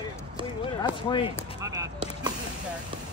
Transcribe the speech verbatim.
That's clean. My bad.